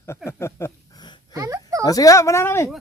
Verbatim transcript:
Ano to? Ah, sige, banana kami.